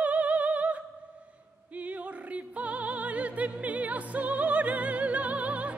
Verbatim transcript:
Io rival di mia sorella